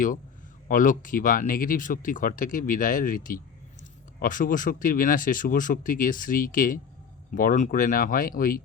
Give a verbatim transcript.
অলক্ষ্মী বা নেগেটিভ শক্তি ঘর থেকে বিদায়ের রীতি। অশুভ শক্তির বিনাশে শুভ শক্তিকে শ্রীকে বরণ করে নেওয়া হয় ওই